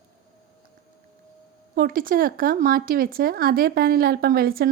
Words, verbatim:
പൊട്ടിച്ച ചക്ക മാറ്റി വെച്ച് അതേ പാനിൽ അല്പം വെളിച്ചെണ്ണ